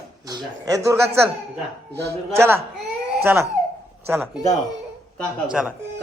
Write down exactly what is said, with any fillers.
ए दुर्गा चल चला चला चला चला